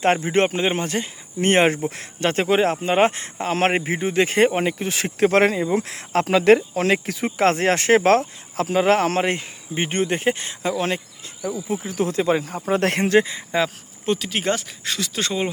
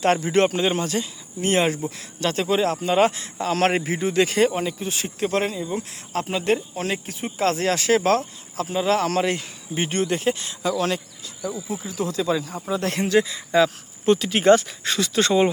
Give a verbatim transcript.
তার ভিডিও আপনাদের মাঝে নিয়ে আসব, যাতে করে আপনারা আমার এই ভিডিও দেখে অনেক কিছু শিখতে পারেন এবং আপনাদের অনেক কিছু কাজে আসে, বা আপনারা আমার এই ভিডিও দেখে অনেক উপকৃত হতে পারেন। আপনারা দেখেন যে প্রতিটি গাছ সুস্থ সবল